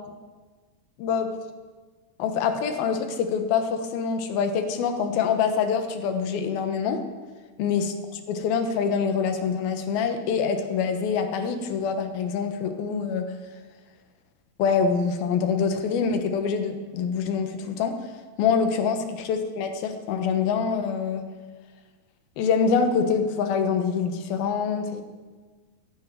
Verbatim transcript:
Bah, en fait, après, enfin, le truc, c'est que pas forcément, tu vois. Effectivement, quand tu es ambassadeur, tu vas bouger énormément. Mais si- tu peux très bien travailler dans les relations internationales et être basé à Paris, tu vois, par exemple, ou, euh, ouais, ou enfin, dans d'autres villes, mais t'es pas obligé de, de bouger non plus tout le temps. Moi, en l'occurrence, c'est quelque chose qui m'attire. Enfin, j'aime bien, euh, j'aime bien le côté de pouvoir aller dans des villes différentes.